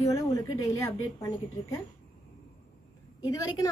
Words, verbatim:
வீடியோல உங்களுக்கு daily update பண்ணிக்கிட்டு இருக்கேன். இது வரைக்கும்